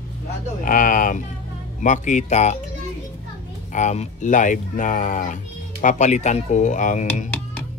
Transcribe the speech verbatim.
um, makita um, live na papalitan ko ang